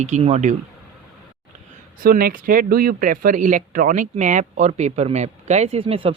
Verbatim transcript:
speaking module. So next है, do you prefer electronic map और paper map? Guys, इसमें सब